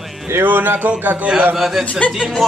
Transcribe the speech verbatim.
Et on a Coca-Cola. Ja, maar dat is tien